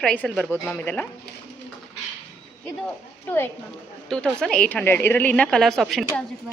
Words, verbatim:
ಪ್ರೈಸಲ್ಲಿ ಬರ್ಬೋದು ಮ್ಯಾಮ್ ಇದೆಲ್ಲ? ಇದು two eight ma'am two thousand eight hundred. ಇದರಲ್ಲಿ ಇನ್ನೂ ಕಲರ್ಸ್ ಆಪ್ಷನ್